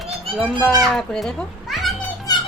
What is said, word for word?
লম্বা করে দেখো।